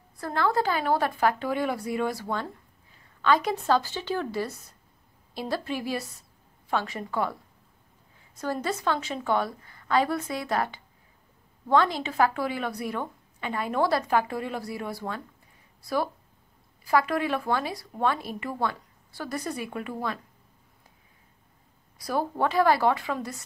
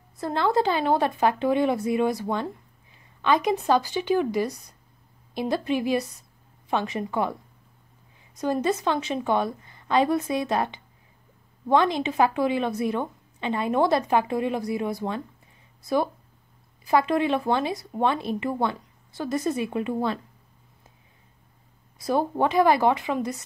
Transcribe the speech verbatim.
So now that I know that factorial of zero is one, I can substitute this in the previous function call. So in this function call, I will say that one into factorial of zero, and I know that factorial of zero is one. So factorial of one is one into one. So this is equal to one. So what have I got from this